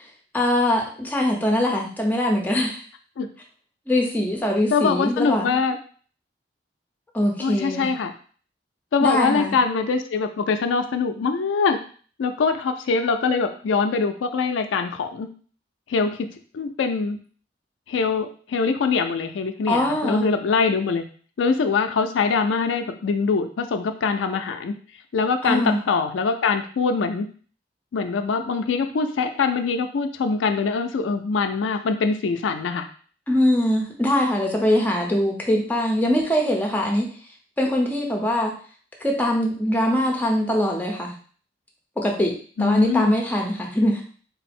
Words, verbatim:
อา ใช่ค่ะ ตัวนั้นแหละค่ะ จำไม่ได้เหมือน กัน ฤาษี เสาฤาษีจะบอกว่าสนหรือเปุล่กา? มาก โอเโอ ใช่ ๆ ค ค่ะ จะไบด้อกว่าคร่ายกาะ ร MasterChef แบบ โพรเฟสชันนัล สนุกมาก แล้วก็ Top Chef เราก็เลยแบบย้อนไปดูพวกไล่รายการของ Hell's Kitch อืม เป็น Hell Heliconia หมดเลย อ๋Heliconia แล้วคือแบอ บไล่ดูหมดเลย เรารู้สึกว่าเขาใช้ drama ได้แบบดึงดูด ผสมกับการทำอาหาร แล้วก็การตัดตอา ่อ แล้วก็การพูดเหมือน เหมือนแบบว่าบางทีก็พูดแซะกัน บางทีก็พูดชมกัน ตรงเนี้ยเรารู้สึก เออ มันมาก มันเป็นสีสันน่ะค่ะ เออ ได้ค่ะ เดี๋ยวจะไปหาดูคลิปบ้าง ยังไม่เคยเห็นเลยค่ะ อันนี้เป็นคนที่แบบว่า คือตาม drama ทันตลอดเลยค่ะ ปกติ แอตื่ว่าอันนี้ตามไม่ม ทันค่ะ